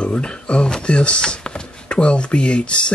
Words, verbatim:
of this twelve B H